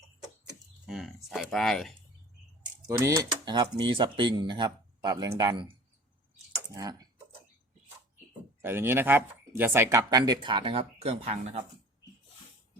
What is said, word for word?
อ่าใส่ไปตัวนี้นะครับมีสปริงนะครับปรับแรงดันนะฮะใส่อย่างนี้นะครับอย่าใส่กลับกันเด็ดขาดนะครับเครื่องพังนะครับ